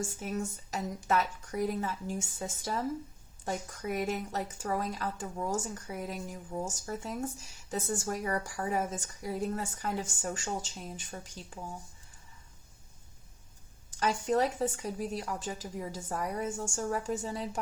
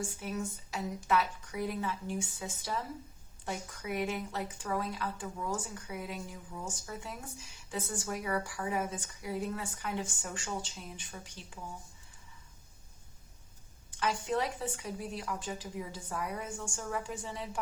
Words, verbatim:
those things, and that creating that new system, like creating, like throwing out the rules and creating new rules for things. This is what you're a part of, is creating this kind of social change for people. I feel like this could be the object of your desire is also represented by